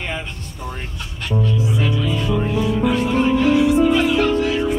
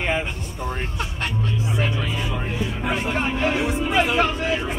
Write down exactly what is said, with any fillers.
He has storage.